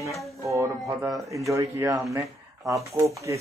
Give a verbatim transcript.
और बहुत एंजॉय किया हमने। आपको